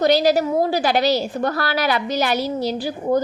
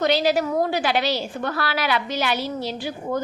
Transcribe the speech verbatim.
குறைந்தது மூன்று தடவை சுபஹான ரப்பில் அலீம் என்று ஓது.